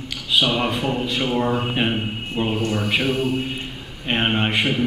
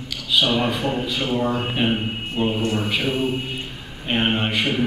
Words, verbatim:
So I fought through war in World War Two, and I shouldn't